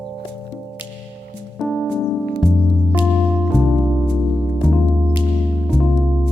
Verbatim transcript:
(no speech)